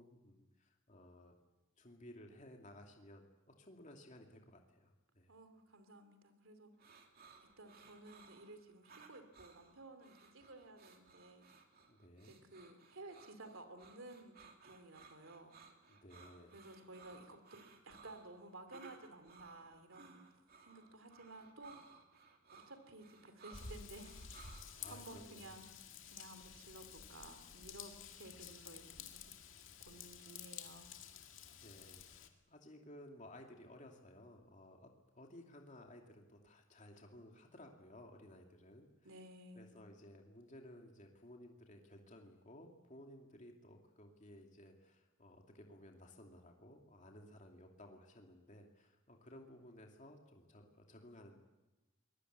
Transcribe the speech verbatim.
음 어 준비를 해 나가시면 어 충분한 시간이 될 것 같아요. 네. 어 감사합니다. 그래서 일단 저는 이제 일을 지금 쉬고 있고 남편은 재직을 해야 되는데 이제 네. 그 해외 지사가 없는 직종이라서요. 네. 그래서 저희가 이것도 약간 너무 막연하진 않나 이런 생각도 하지만 또 어차피 이제 백 세 시대인데 한번 그냥 그냥 한번 질러볼까 이렇게 그래서 저희는 고민 중이에요. 네. 아직은 뭐 아이들이 어려서요. 어, 어- 어디 가나 아이들은 또 다 잘 적응하더라고요. 어린아이들은. 네. 그래서 이제 문제는 이제 부모님들의 결정이고 부모님들이 또 거기에 이제 어, 어떻게 보면 낯선 나라고 아는 사람이 없다고 하셨는데 어, 그런 부분에서 좀 적, 어, 적응하는